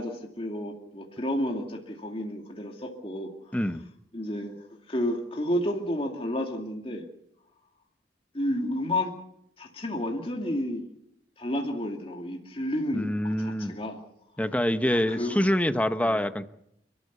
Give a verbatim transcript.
뭐, 뭐 드럼은 어차피 거기는 그대로 썼고 음. 이제 그 그거 정도만 달라졌는데 이 음악 자체가 완전히 달라져 버리더라고. 이 들리는 음. 것 자체가. 약간 이게 그, 수준이 다르다. 약간